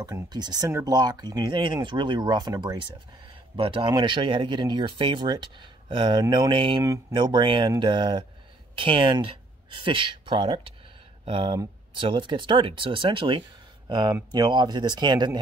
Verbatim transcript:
broken piece of cinder block. You can use anything that's really rough and abrasive. But I'm going to show you how to get into your favorite uh, no-name, no-brand uh, canned fish product. Um, so let's get started. So essentially, um, you know, obviously this can doesn't